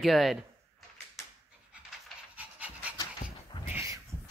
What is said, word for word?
Good.